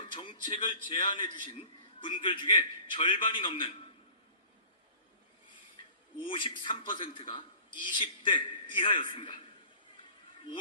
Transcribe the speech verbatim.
정책을 제안해 주신 분들 중에 절반이 넘는 오십삼 퍼센트가 이십 대 이하였습니다.